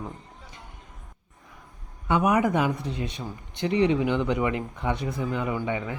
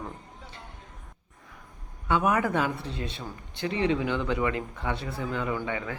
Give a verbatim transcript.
Award ദാനത്തിന് ശേഷം ചെറിയൊരു വിനോദ പരിപാടിയും കാർഷിക സെമിനാറും ഉണ്ടായിരുന്നേ.